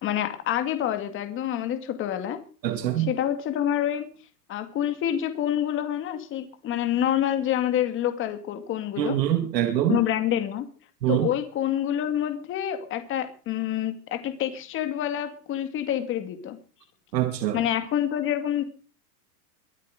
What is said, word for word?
মানে আগে পাওয়া যেত একদম আমাদের ছোটবেলায়। আচ্ছা। সেটা হচ্ছে তোমার ওই আহ, কুলফির যে কোনগুলো হয় না, সেই মানে নর্মাল যে আমাদের লোকাল হুম কোনগুলো, হুম, একদম। কোনো ব্র্যান্ডের না। তো হুম। ওই কোনগুলোর মধ্যে একটা উম একটা টেক্সচার্ড ওয়ালা কুলফি টাইপের দিত। আচ্ছা। মানে এখন তো যেরকম